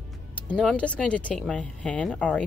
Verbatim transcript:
Now I'm just going to take my hand or